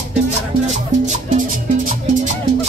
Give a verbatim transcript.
De para atrás.